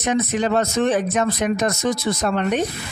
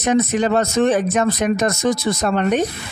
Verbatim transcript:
Syllabus exam centres చూసామండి.